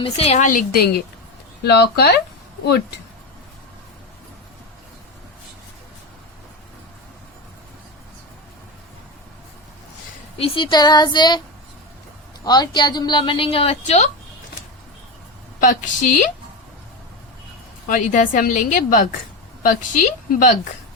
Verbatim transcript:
हम इसे यहाँ लिख देंगे, लॉकर उठ। इसी तरह से और क्या जुमला बनेगा बच्चों, पक्षी, और इधर से हम लेंगे बग, पक्षी बग।